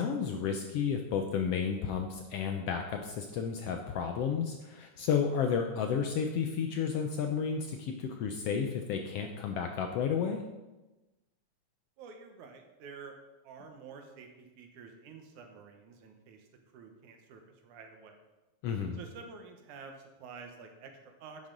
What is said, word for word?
sounds risky if both the main pumps and backup systems have problems. So are there other safety features on submarines to keep the crew safe if they can't come back up right away? Well, you're right. There are more safety features in submarines in case the crew can't surface right away. So Hmm. submarines have supplies like extra oxygen